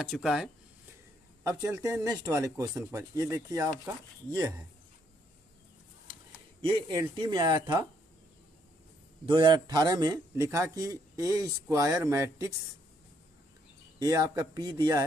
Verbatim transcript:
आ चुका है। अब चलते हैं नेक्स्ट वाले क्वेश्चन पर। ये देखिए आपका ये है, ये एलटी में आया था दो हज़ार अठारह में, लिखा कि ए स्क्वायर मैट्रिक्स, ये आपका पी दिया है